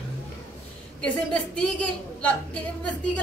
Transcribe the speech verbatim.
Que se investigue, la, que investigue